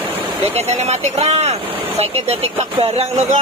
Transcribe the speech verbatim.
Dek cinematic ra. Saiki dek TikTok barang lho kok.